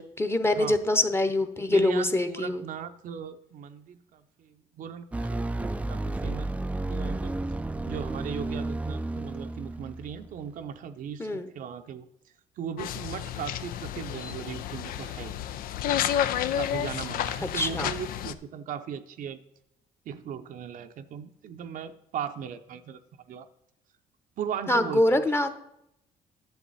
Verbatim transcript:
क्योंकि मैंने हाँ, जितना सुना है यूपी के मेरे लोगों यहाँ से कि गोरखनाथ मंदिर काफ़ी गोरखनाथ मंदिर काफ़ी फ़ेमस है क्योंकि वहाँ पे जो हमारे योगी आदित्यनाथ मतलब कि मुख्यमंत्री हैं, तो उनका मठाधीश हुँ। थे वहाँ के वो। तो वो भी मठ काफ़ी प्रसिद्ध है मतलब यूपी में उस side, Can I see what my move काफ़ी is? जाना-माना है। तो वो अच्छा। भी लोकेशन काफ़ी अच्छी है, एक्सप्लोर करने लायक है, तो एकदम मैं पास में रहता हूँ एक तरह से समझ लो आप। पूर्वांचल हाँ, बोलते हैं उसे। गोरखनाथ